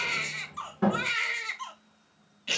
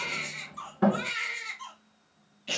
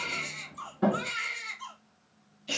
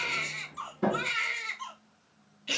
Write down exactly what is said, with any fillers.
(no speech)